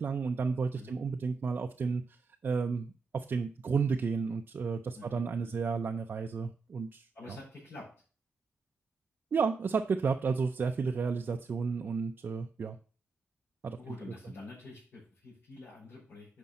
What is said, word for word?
klang und dann wollte ich dem unbedingt mal auf den ähm, auf den Grunde gehen und, äh, das war dann eine sehr lange Reise und Aber es ja. hat geklappt? Ja, es hat geklappt, also sehr viele Realisationen und, äh, ja, hat auf jeden Gut, Fall und dass man geklappt. dann natürlich für für viele andere Projekte